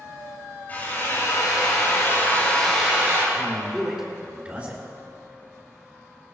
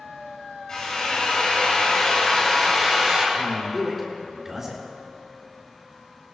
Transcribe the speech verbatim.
When you do it, does it?